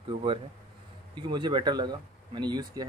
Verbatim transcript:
के ऊपर है, क्योंकि मुझे बेटर लगा, मैंने यूज़ किया है।